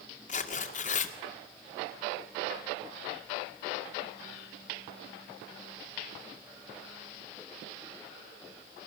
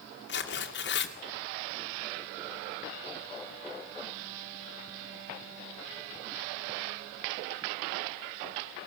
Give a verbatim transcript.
(no speech)